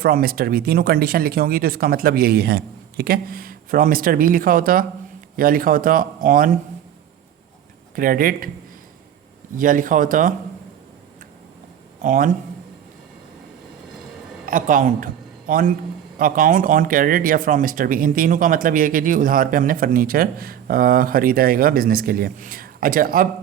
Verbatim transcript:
From mister B, तीनों condition लिखी होंगी तो इसका मतलब यही है, ठीक है। फ्रॉम मिस्टर बी लिखा होता या लिखा होता ऑन क्रेडिट या लिखा होता on account, on account on credit या फ्रॉम मिस्टर बी। इन तीनों का मतलब ये है कि जी उधार पे हमने फर्नीचर ख़रीदा है बिज़नेस के लिए। अच्छा, अब